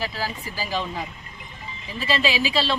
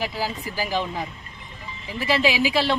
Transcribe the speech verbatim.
కట్టడానికి సిద్ధంగా ఉన్నారు. ఎందుకంటే ఎన్నికల్లో